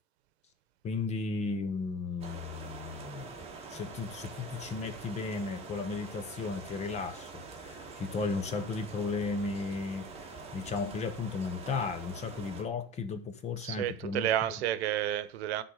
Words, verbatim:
Quindi mh, se tu, se tu ti ci metti bene con la meditazione, ti rilassi, ti togli un sacco di problemi, diciamo così, appunto mentali, un sacco di blocchi, dopo forse anche Sì, per tutte le molti... ansie che, tutte le,